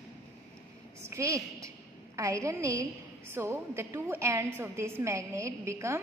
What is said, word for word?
straight iron nail, so the two ends of this magnet become